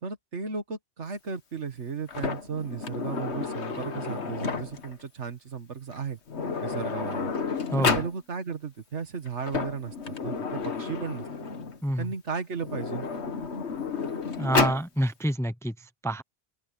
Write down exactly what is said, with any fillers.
तर ते लोकं काय करतील असे जे त्यांचं निसर्गाबरोबर संपर्क साधण्यासाठी जसं तुमचा छानशी संपर्क आहे निसर्गाबरोबर. तर ते हो. लोकं काय करतात तिथे असे झाड वगैरे नसतात ना, तिथे पक्षी पण नसतात. हं, हं. त्यांनी काय केलं पाहिजे? अ, नक्कीच, नक्कीच. पहा